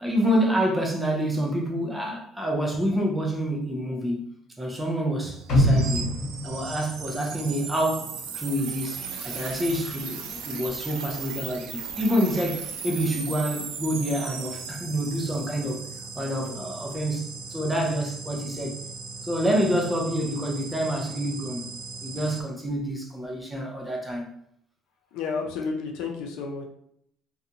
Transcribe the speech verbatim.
Even I personally, some people, I, I was even watching a movie and someone was beside me and was, ask, was asking me how true it is. I can say it's true. He was so fascinated about it. Even he said maybe you should go and go there and of, you know, do some kind of, kind of uh, offense. So that's just what he said. So let me just stop here because the time has really gone. We just continue this conversation another time. Yeah, absolutely. Thank you so much.